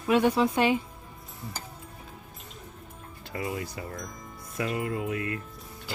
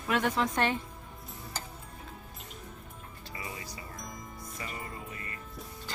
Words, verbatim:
What does this one say? Totally sober. Totally